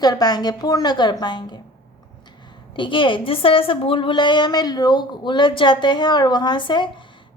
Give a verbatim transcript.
कर पाएंगे, पूर्ण कर पाएंगे। ठीक है, जिस तरह से भूल भुलैया में लोग उलझ जाते हैं और वहाँ से